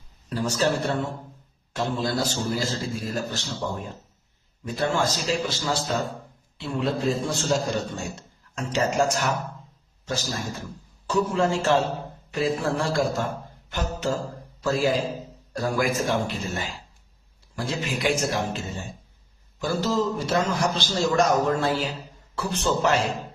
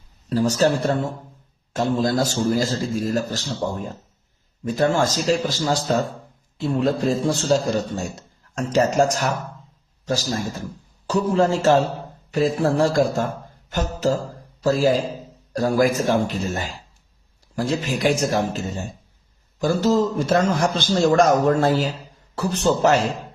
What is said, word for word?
नमस्कार मित्रांनो, काल मुलांना सोडविण्यासाठी दिलेला प्रश्न पाहूया. मित्रांनो, असे काही प्रश्न असतात की मुलं प्रयत्न सुद्धा करत नाहीत आणि त्यातलाच हा प्रश्न आहे. मित्रांनो, खूप मुलांनी काल प्रयत्न न करता फक्त पर्याय रंगवायचं काम केलेलं आहे, म्हणजे फेकायचं काम केलेलं आहे. परंतु मित्रांनो, हा प्रश्न एवढा अवघड नाहीये, खूप सोपा आहे.